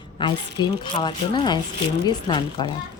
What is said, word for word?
Ice cream খাওয়াতো না, ice cream দিয়ে স্নান করা।